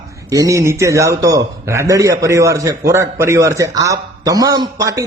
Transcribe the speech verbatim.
એની નીચે જાવ તો રાદડિયા પરિવાર છે, કોરાક પરિવાર છે, આ તમામ પાર્ટી